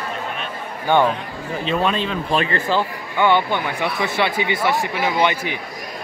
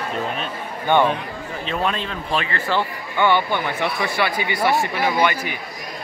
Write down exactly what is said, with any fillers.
You want it? No. You want to even plug yourself? Oh, I'll plug myself. Twitch dot T V slash Supernova Y T.